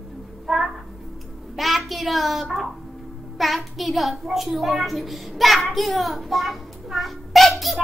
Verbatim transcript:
Back it up. Back it up, children. Back it up. Back it up.